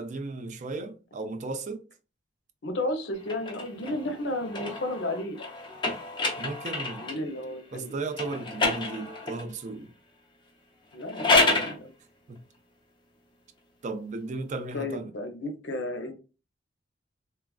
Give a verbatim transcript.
قديم شوية أو متوسط؟ متوسط يعني اه الجيل اللي احنا بنتفرج عليه. ممكن. الجيل اللي هو بس ده يعتبر الجديد طه دسوقي. لا طب اديني تلميحة طيب تانية. اديك ايه